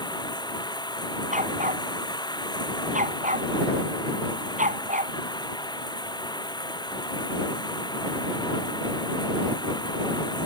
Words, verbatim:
(no speech)